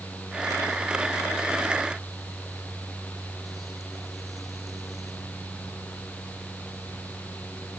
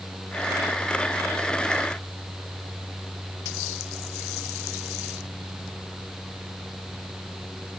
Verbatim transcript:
(no speech)